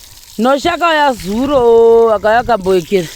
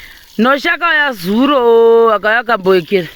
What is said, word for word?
No shaka ya zuro akaya kamboekera.